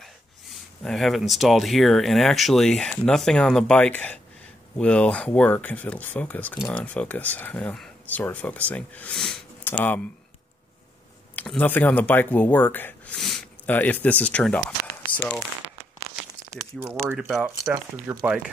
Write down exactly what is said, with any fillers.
I have it installed here, and actually nothing on the bike will work. If it'll focus, come on, focus. Yeah, sort of focusing. Um, nothing on the bike will work uh, if this is turned off. So if you were worried about theft of your bike,